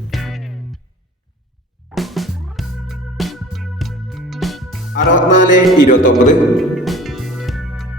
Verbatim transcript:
അറുപത്തിനാല് ഇരുപത്തൊമ്പത്